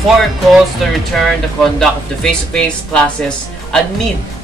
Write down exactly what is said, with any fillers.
Four calls to return the conduct of the face-to-face classes amid